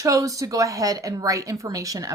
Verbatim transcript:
chose to go ahead and write information